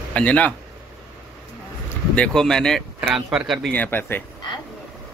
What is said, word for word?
अंजना देखो मैंने ट्रांसफर कर दिए हैं पैसे।